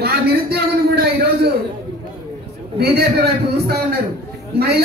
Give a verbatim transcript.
ఆ నిరుద్యోగులు కూడా ఈరోజు బీజేపీ వైపు చూస్తా ఉన్నారు. మహిళ